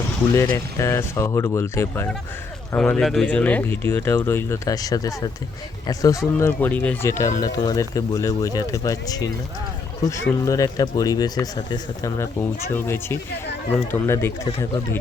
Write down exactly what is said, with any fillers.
ফুলের একটা শহর বলতে পারো। আমাদের দুজনের ভিডিওটাও রইল তার সাথে সাথে। এত সুন্দর পরিবেশ যেটা আমরা তোমাদেরকে বলে বোঝাতে পারছি না। খুব সুন্দর একটা পরিবেশের সাথে সাথে আমরা পৌঁছেও গেছি এবং তোমরা দেখতে থাকো ভিডিও।